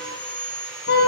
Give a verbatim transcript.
(no speech)